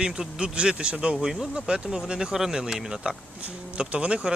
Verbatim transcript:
Їм тут жити ще довго і нудно, тому вони не хоронили іменно так. Тобто вони хоронили